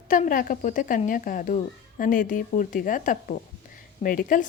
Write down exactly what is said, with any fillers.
రక్తం రాకపోతే కన్య కాదు అనేది పూర్తిగా తప్పు. మెడికల్